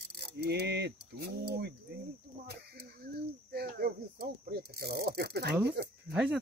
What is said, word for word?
E doido, hein? Eu vi só o preto aquela hora. Aí já